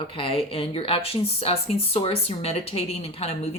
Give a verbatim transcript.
okay? And you're actually asking Source, you're meditating and kind of moving